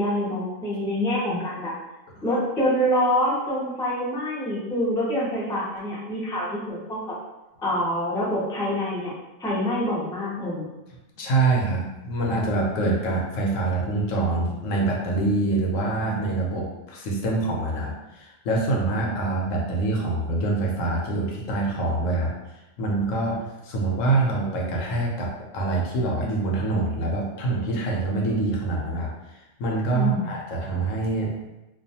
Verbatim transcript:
ในของในในแง่ของการแบบรถยนต์ร้อนจมไฟไหม้คือรถยนต์ไฟฟ้าเนี่ยมีข่าวที่เกี่ยวข้องกับเอ่อระบบภายในเนี่ยไฟไหม้บ่อยมากเลยใช่ครับ มันอาจจะแบบเกิดจากไฟฟ้าลัดวงจรในแบตเตอรี่หรือว่าในระบบซิสเต็มของมันนะครับแล้วส่วนมากอ่าแบตเตอรี่ของรถยนต์ไฟฟ้าจะอยู่ที่ใต้ท้องด้วยครับมันก็สมมติว่าเราไปกระแทกกับอะไรที่แบบว่าอยู่บนถนนแล้วแบบถนนที่ไทยก็ไม่ได้ดีขนาดนั้นนะครับมันก็อืมอาจจะทำให้